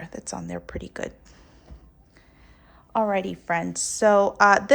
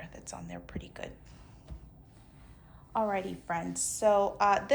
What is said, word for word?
that's on there pretty good. Alrighty, friends. So uh,